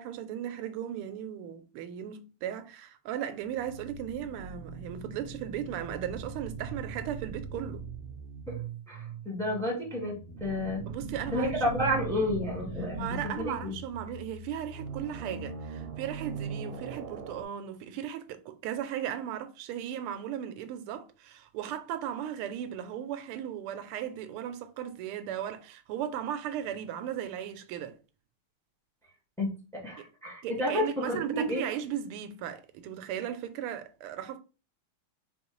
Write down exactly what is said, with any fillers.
احنا مش عايزين نحرجهم يعني وجايين وبتاع. اه لا جميل، عايز اقولك ان هي ما ما- هي ما فضلتش في البيت، ما ما قدرناش اصلا نستحمل ريحتها في البيت كله. الدرجات دي كانت آه، بصي انا طب ما هي كانت اعرفش عبارة عن ايه يعني؟ ما أنا انا بتعملي ما اعرفش هم ايه؟ عاملين إيه. هي فيها ريحه كل حاجه، في ريحه زبيب وفي ريحه برتقال وفي في ريحه ك- كذا حاجه، انا ما اعرفش هي معموله من ايه بالظبط. وحتى طعمها غريب، لا هو حلو ولا حادق ولا مسكر زياده ولا، هو طعمها حاجه غريبه عامله زي العيش كده. انت ك- انت عارفة انت كأنك مثلا فكرتيني بتاكلي بايه؟ عيش بزبيب، فانت متخيله الفكره رايحه.